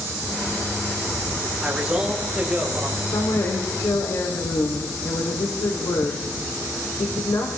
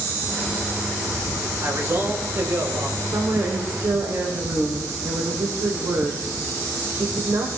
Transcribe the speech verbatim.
I resolve to go. Somewhere in the still air of the room, there was a whispered word. He could not